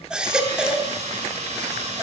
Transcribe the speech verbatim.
(no speech)